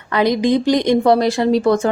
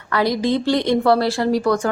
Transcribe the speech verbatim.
आणि deeply information मी पोहोचवणार